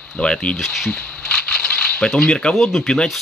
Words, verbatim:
Давай, отъедешь чуть-чуть. Поэтому мерководную пинать в